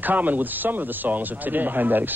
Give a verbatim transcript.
common with some of the songs of today. Behind that